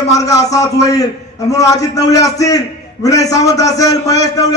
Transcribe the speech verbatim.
मार्ग असाच होईल. म्हणून अजित नवले असतील, विनय सावंत असेल, महेश नवले